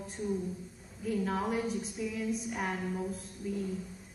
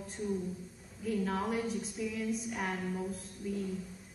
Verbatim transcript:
to gain knowledge, experience, and mostly